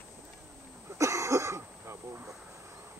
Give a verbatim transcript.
Ah, bomba.